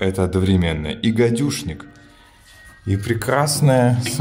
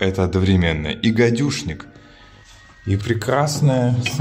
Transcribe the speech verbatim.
это одновременно и гадюшник, и прекрасная